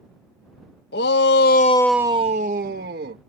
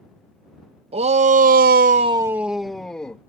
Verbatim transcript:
Oo!